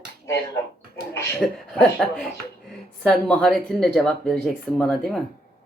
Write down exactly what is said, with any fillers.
Veririm. Sen maharetinle cevap vereceksin bana değil mi?